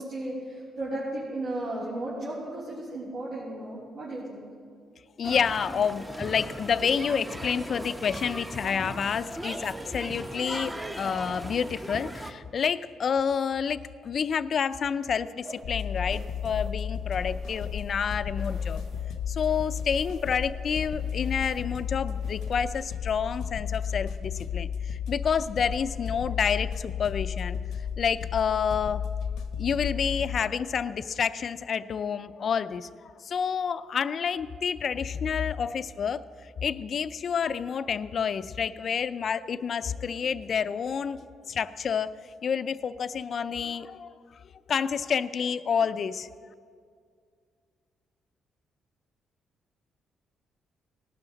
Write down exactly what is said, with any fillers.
stay productive in a remote job because it is important, you know. What do you think? Yeah, um, like the way you explained for the question which I have asked is absolutely uh, beautiful. Like, uh, like we have to have some self-discipline, right, for being productive in our remote job. So, staying productive in a remote job requires a strong sense of self-discipline because there is no direct supervision. Like, uh, you will be having some distractions at home, all this. So unlike the traditional office work, it gives you a remote employees, like where mu- it must create their own structure. You will be focusing on the consistently all this.